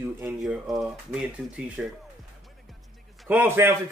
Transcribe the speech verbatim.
you in your uh, Men two t-shirt. Come on, Samson.